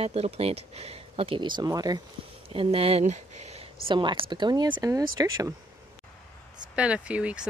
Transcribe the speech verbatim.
That little plant. I'll give you some water. And then some wax begonias and a nasturtium. It's been a few weeks